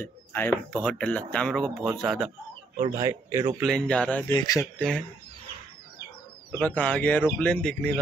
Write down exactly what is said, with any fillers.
आए बहुत डर लगता है मेरे को बहुत ज़्यादा। और भाई एरोप्लेन जा रहा है, देख सकते हैं। तो कहाँ गया एरोप्लेन, दिख नहीं रहा।